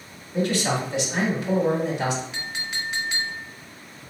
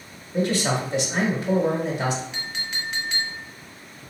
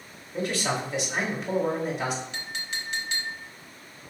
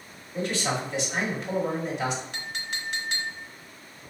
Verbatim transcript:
Rid yourself of this. I am a poor worm that does